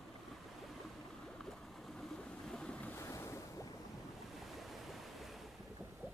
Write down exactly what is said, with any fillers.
(no speech)